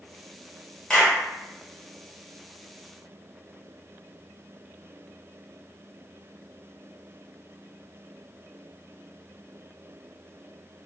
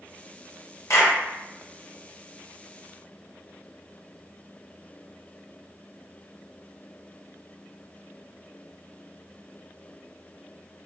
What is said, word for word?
(no speech)